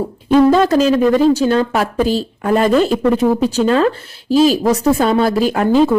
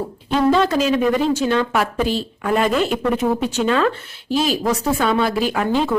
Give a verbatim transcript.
ఇందాక నేను వివరించిన పత్రి అలాగే ఇప్పుడు చూపించిన ఈ వస్తు సామాగ్రి అన్ని